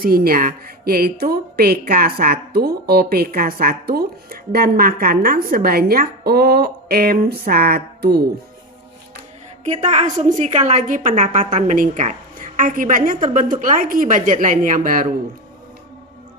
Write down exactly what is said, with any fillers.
fungsinya, yaitu P K satu, O P K satu, dan makanan sebanyak O M satu. Kita asumsikan lagi pendapatan meningkat. Akibatnya terbentuk lagi budget lain yang baru.